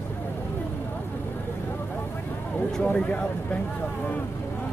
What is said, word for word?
We'll try to get up the banks up there.